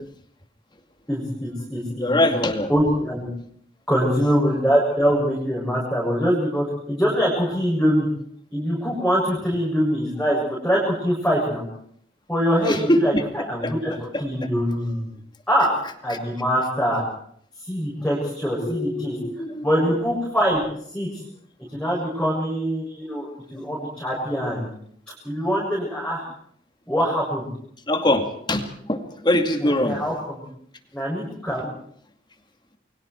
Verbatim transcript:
It's it's it's You're it's right like about that. owning and consumable. That that will make you a master. But just because it's just like cooking indomie. If you cook one, two, three indomie, it's nice. But try cooking five now. For your head, you be like, I am good at cooking indomie. Ah, I be master. See the texture, see the taste. But you cook five, six, it will now becoming, you know, it will all be champion. You be wondering, ah, what happened? How come? Where did it go Eh, wrong? how come? Now I need to come.